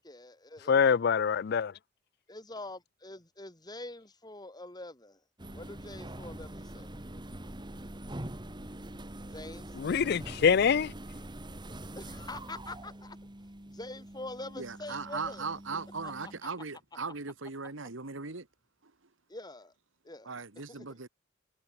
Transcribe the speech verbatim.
For everybody right there. It's um, it's, it's James four eleven. What does James four eleven say? James. Read it, Kenny. James four eleven. Yeah, say I'll, I'll, I'll, I'll, hold on. I can, I'll read it. I'll read it for you right now. You want me to read it? Yeah, yeah. All right. This is the book of